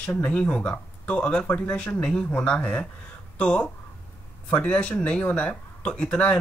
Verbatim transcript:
नहीं होगा। तो अगर फर्टिलाइजेशन नहीं होना है तो फर्टिलाइजेशन नहीं होना है तो इतना